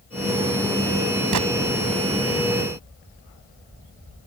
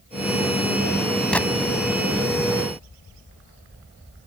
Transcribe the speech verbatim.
(no speech)